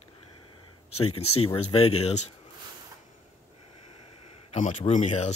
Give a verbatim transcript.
So you can see where his vega is, how much room he has.